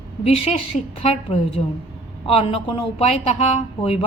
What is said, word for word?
বিশেষ শিক্ষার প্রয়োজন, অন্য কোনো উপায় তাহা হইবার